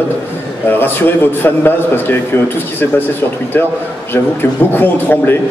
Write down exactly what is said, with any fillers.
Euh, rassurez votre fanbase parce qu'avec euh, tout ce qui s'est passé sur Twitter, j'avoue que beaucoup ont tremblé.